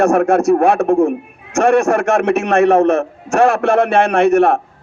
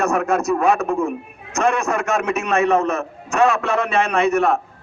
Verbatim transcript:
सरकारची वाट बघून जर हे सरकार मीटिंग नाही लावलं, जर आपल्याला न्याय नाही दिला